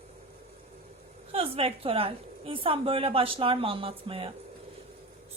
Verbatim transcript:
Hız vektörel. İnsan böyle başlar mı anlatmaya?